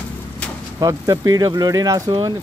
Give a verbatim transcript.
फक्त P W D नासून